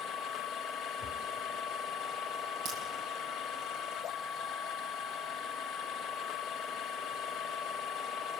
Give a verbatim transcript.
(no speech)